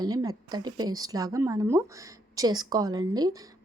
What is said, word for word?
మెత్తటి పేస్ట్ లాగా మనము చేసుకోవాలండి.